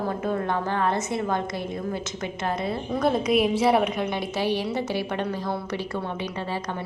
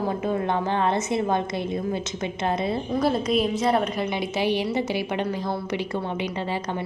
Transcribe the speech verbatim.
மட்டும் இல்லாமல் அரசியல் வாழ்க்கையிலையும் வெற்றி பெற்றார். உங்களுக்கு எம்ஜிஆர் அவர்கள் நடித்த எந்த திரைப்படம் மிகவும் பிடிக்கும் அப்படின்றத கமெண்ட்